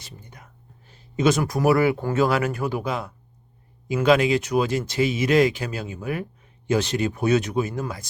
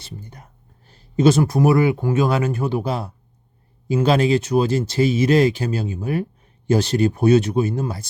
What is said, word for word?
가르칩니다. 이것은 부모를 공경하는 효도가 인간에게 주어진 제일의 계명임을 여실히 보여주고 있는 말씀입니다.